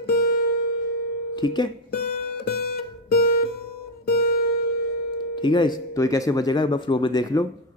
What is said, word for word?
ठीक है ठीक है। तो ये कैसे बजेगा, एक बार फ्लो में देख लो।